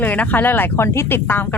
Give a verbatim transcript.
เลยนะคะหลายๆคนที่ติดตามกัน